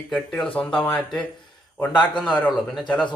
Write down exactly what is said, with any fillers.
കെട്ടുകൾ സ്വന്തമായിട്ട് ഉണ്ടാക്കുന്നവരുള്ളൂ. പിന്നെ ചില